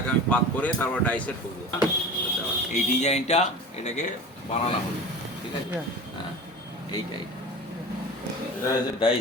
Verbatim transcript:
আমি পাত করে তারপর ডাই সেট করবো। এই ডিজাইনটা এটাকে বানানো হবে, ঠিক আছে? হ্যাঁ এইটাই এটা হচ্ছে ডাই